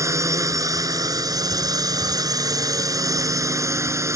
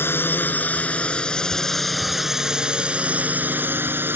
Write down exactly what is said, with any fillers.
(no speech)